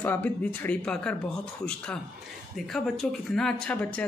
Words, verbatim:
आबिद भी छड़ी पाकर बहुत खुश था। देखा बच्चों, कितना अच्छा बच्चा